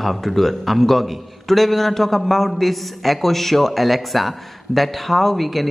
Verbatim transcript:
how to do it. I'm Gogi. Today we're going to talk about this Echo Show Alexa, that how we can